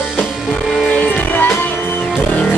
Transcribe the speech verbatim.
(no speech)